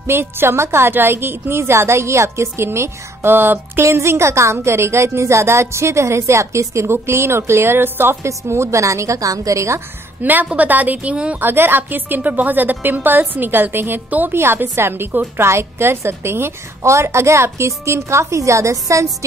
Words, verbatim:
में चमक आ जाएगी, इतनी ज्यादा ये आपकी स्किन में क्लींजिंग का काम करेगा, इतनी ज्यादा अच्छे तरह से आपकी स्किन को क्लीन और क्लियर और सॉफ्ट स्मूथ बनाने का काम करेगा। मैं आपको बता देती हूँ, अगर आपकी स्किन पर बहुत ज्यादा पिंपल्स निकलते हैं तो भी आप इस रेमेडी को ट्राई कर सकते हैं। और अगर आपकी स्किन काफी ज्यादा सेंसिटिव